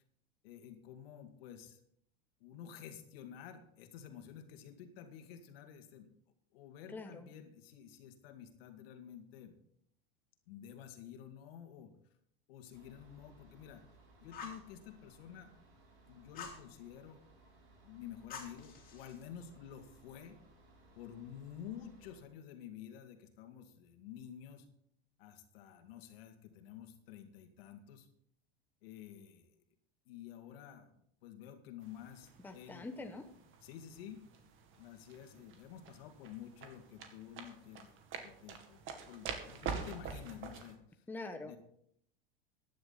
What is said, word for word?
eh, en cómo, pues, uno gestionar estas emociones que siento y también gestionar, este, o o ver Claro. también si si esta amistad realmente deba seguir o no, o o seguir en un modo, porque mira, yo te digo que esta persona yo lo considero mi mejor amigo, o al menos lo fue por muchos años de mi vida, de que estábamos eh, niños hasta, no sé, que teníamos treinta y tantos. eh, y ahora, pues veo que nomás él, Bastante, ¿no? sí, sí, sí, así es, eh, hemos pasado por mucho lo que tú no te, que te- que- que no te imaginas, ¿no? De, Claro.